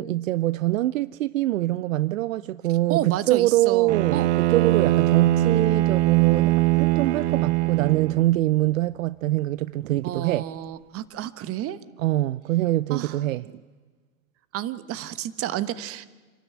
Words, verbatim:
이제 뭐 전환길 TV 뭐 이런 거 만들어 가지고 어 맞아. 있어. 그쪽으로 어. 그쪽으로 약간 정치적으로 활동할 것 같고 나는 정계 입문도 할 것 같다는 생각이 쪼끔 들기도 해. 어. 아 아 그래? 어 그런 생각이 좀 들기도 아. 해. 안 아 진짜 아 근데